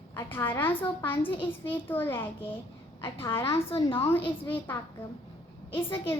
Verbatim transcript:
ਅਠਾਰਾਂ ਸੌ ਪੰਜ ਈਸਵੀ ਤੋਂ ਲੈ ਕੇ ਅਠਾਰਾਂ ਸੌ ਨੌ ਈਸਵੀ ਤੱਕ ਇਸ ਕਿਲ੍ਹੇ